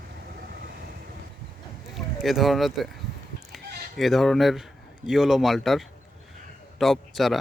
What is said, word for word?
এ ধরনের এ ধরনের ইয়েলো মালটার টপ চারা